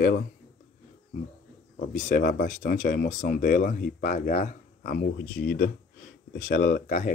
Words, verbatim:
Ela observar bastante a emoção dela e pagar a mordida, deixar ela carregar.